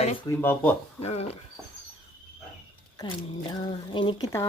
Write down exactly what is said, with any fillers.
ice cream പാപ്പോ കണ്ടോ എനിക്ക്